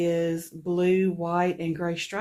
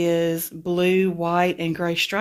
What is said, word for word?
is blue, white, and gray stripes.